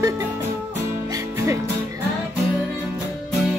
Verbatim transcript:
(no speech)